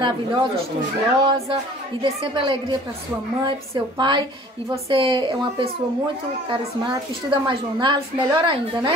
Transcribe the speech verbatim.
Maravilhosa, estudiosa, e dê sempre alegria para sua mãe, para seu pai. E você é uma pessoa muito carismática, estuda mais jornais, melhor ainda, né?